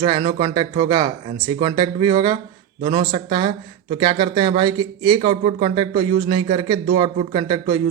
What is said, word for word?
जो है NO contact होगा एनसी कॉन्टैक्ट भी होगा, दोनों हो सकता है। तो क्या करते हैं भाई कि एक आउटपुट कॉन्टैक्ट को यूज़ नहीं करके दो आउटपुट कॉन्टैक्ट को यूज